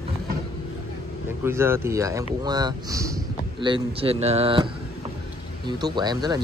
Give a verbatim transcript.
Land Cruiser thì em cũng lên trên YouTube của em rất là nhiều